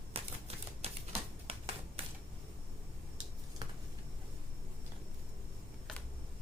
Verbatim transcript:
(no speech)